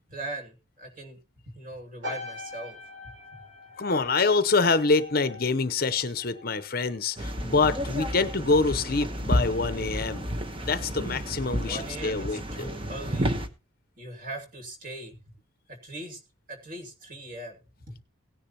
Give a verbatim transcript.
plan, I can, you know, revive myself. Come on, I also have late night gaming sessions with my friends, but we tend to go to sleep by one a m. That's the maximum we should stay one a m is awake till. too early. You have to stay at least at least three a m.